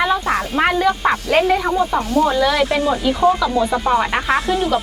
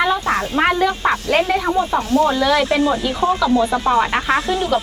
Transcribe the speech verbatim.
เราสามารถเลือกปรับเล่นได้ทั้งหมดสองโหมดเลยเป็นโหมดอีโคกับโหมดสปอร์ตนะคะขึ้นอยู่กับ